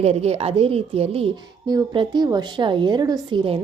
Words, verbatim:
ಗೆಳೆಯರಿಗೆ ಅದೇ ರೀತಿಯಲ್ಲಿ ನೀವು ಪ್ರತಿ ವರ್ಷ ಎರಡು ಸೀರೆಯನ್ನು